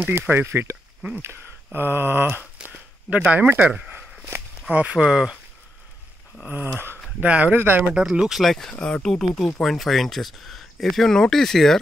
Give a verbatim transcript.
twenty-five feet. Uh, the diameter of uh, uh, the average diameter looks like uh, two to two point five inches. If you notice here,